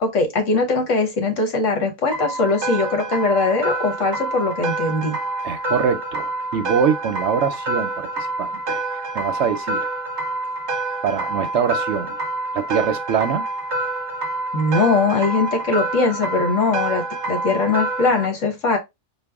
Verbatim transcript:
Ok, aquí no tengo que decir entonces la respuesta, solo si yo creo que es verdadero o falso por lo que entendí. Es correcto. Y voy con la oración participante. Me vas a decir, para nuestra oración, ¿la Tierra es plana? No, hay gente que lo piensa, pero no, la, ti- la Tierra no es plana, eso es fact.